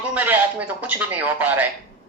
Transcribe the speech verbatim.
मेरे हाथ में तो कुछ भी नहीं हो पा रहा है।